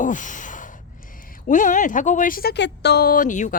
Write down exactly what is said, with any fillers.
오늘 작업을 시작했던 이유가